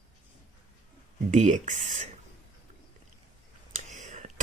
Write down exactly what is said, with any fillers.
dx.